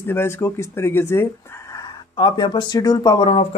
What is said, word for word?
device को किस तरीके से आप यहाँ पर शेड्यूल पावर ऑन ऑफ